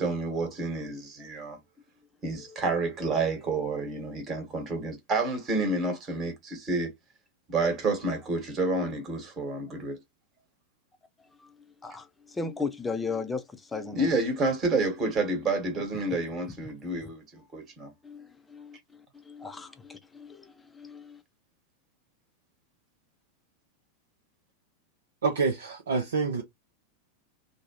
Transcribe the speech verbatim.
tell me what thing is, you know, he's Carrick-like, or, you know, he can control games. I haven't seen him enough to make to say, but I trust my coach. Whichever one he goes for, I'm good with. Ah, same coach that you're just criticizing. Yeah, you can say that your coach had a bad day. It doesn't mean that you want to do away with your coach now. Ah, okay. Okay, I think